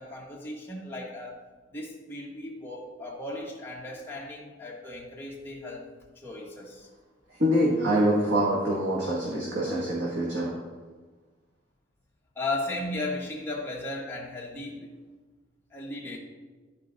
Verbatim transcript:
conversation like uh, this will be bo- abolished understanding uh, to encourage the health choices. Indeed, I look forward to more such discussions in the future. Uh, same here, wishing the pleasure and healthy healthy day.